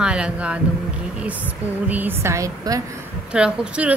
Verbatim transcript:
लगा दूंगी इस पूरी साइड पर, थोड़ा खूबसूरत